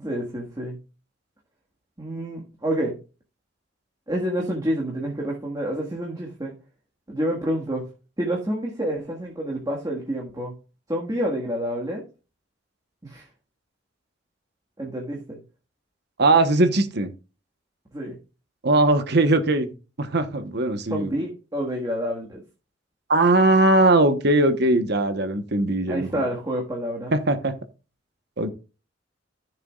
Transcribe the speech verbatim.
Sí, sí, sí. Mm, ok, ese no es un chiste, pero tienes que responder. O sea, sí es un chiste. Yo me pregunto, si los zombies se deshacen con el paso del tiempo, ¿son biodegradables? ¿Entendiste? Ah, ese es el chiste. Sí, Ah, ok, ok. Bueno, sí. son biodegradables. Ah, ok, ok. Ya, ya lo entendí, ya Ahí está el entendí. juego de palabras. Ok.